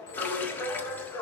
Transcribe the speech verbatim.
(no speech)